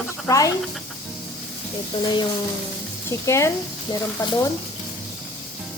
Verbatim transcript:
fries. Ito na yung chicken. Meron pa doon.